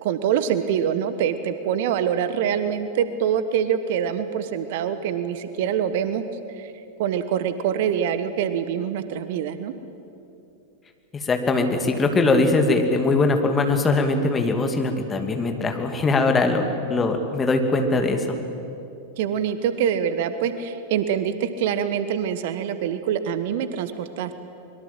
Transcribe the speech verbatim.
Con todos los sentidos, ¿no? Te te pone a valorar realmente todo aquello que damos por sentado, que ni siquiera lo vemos con el corre y corre diario que vivimos nuestras vidas, ¿no? Exactamente, sí, creo que lo dices de de muy buena forma, no solamente me llevó, sino que también me trajo. Mira, ahora lo lo me doy cuenta de eso. Qué bonito que de verdad, pues, entendiste claramente el mensaje de la película. A mí me transportaste.